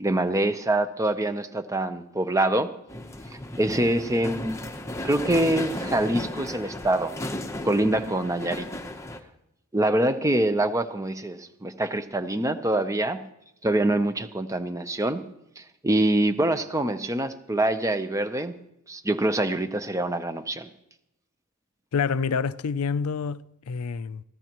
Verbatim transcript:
de maleza, todavía no está tan poblado. Ese es en, creo que Jalisco es el estado, colinda con Nayarit. La verdad que el agua, como dices, está cristalina todavía, todavía no hay mucha contaminación. Y bueno, así como mencionas, playa y verde, pues, yo creo que Sayulita sería una gran opción. Claro, mira, ahora estoy viendo eh,